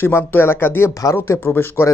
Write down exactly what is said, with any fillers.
সীমান্ত এলাকা দিয়ে ভারতে প্রবেশ করেন।